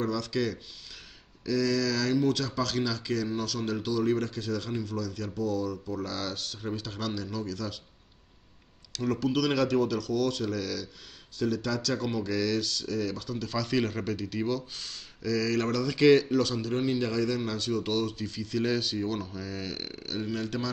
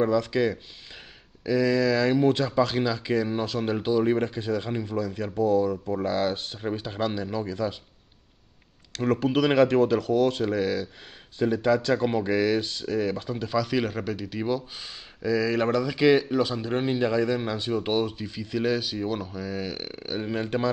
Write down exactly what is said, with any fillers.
La verdad es que eh, hay muchas páginas que no son del todo libres, que se dejan influenciar por, por las revistas grandes, ¿no? Quizás. Los puntos negativos del juego se le, se le tacha como que es eh, bastante fácil, es repetitivo. Eh, y la verdad es que los anteriores Ninja Gaiden han sido todos difíciles y bueno, eh, en el tema